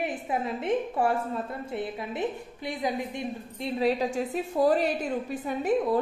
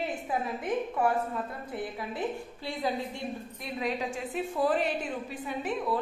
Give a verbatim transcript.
ఇస్తానండి, కాల్స్ మాత్రం చేయకండి ప్లీజ్ అండి. దీని దీని రేట్ వచ్చేసి ఫోర్ ఎయిటీ రూపీస్ అండి.